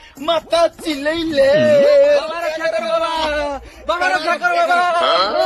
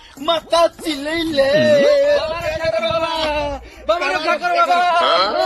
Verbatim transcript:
মাথা চিলাইলে বাবা রক্ষা করো বাবা।